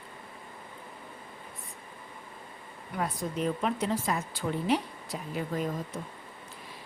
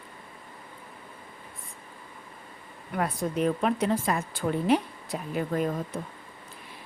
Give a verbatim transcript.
વાસુદેવ પણ તેનો સાથ છોડીને ચાલ્યો ગયો હતો.